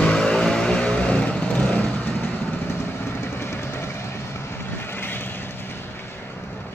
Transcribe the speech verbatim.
(no speech)